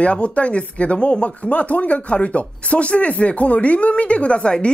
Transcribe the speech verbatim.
やぼったいんですけども、まあ、まあ、とにかく軽いと。そしてですね、このリム見てください。リ